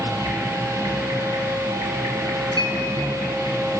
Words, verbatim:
(no speech)